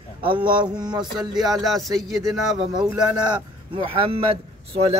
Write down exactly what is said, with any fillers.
अल्लाहुम्मा सल्ली अला सय्यिदिना व मौलाना मुहम्मद